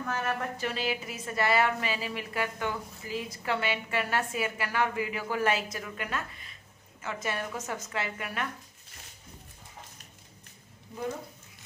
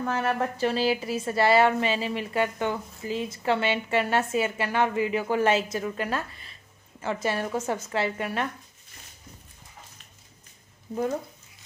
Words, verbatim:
हमारा बच्चों ने ये ट्री सजाया और मैंने मिलकर, तो प्लीज़ कमेंट करना, शेयर करना और वीडियो को लाइक ज़रूर करना और चैनल को सब्सक्राइब करना। बोलो।